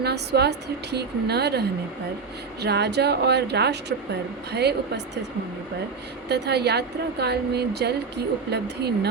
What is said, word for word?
अपना स्वास्थ्य ठीक न रहने पर, राजा और राष्ट्र पर भय उपस्थित होने पर तथा यात्रा काल में जल की उपलब्धि न